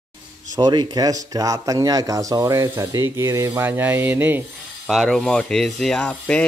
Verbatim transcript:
Sorry guys, datangnya agak sore, jadi kirimannya ini baru mau disiapin.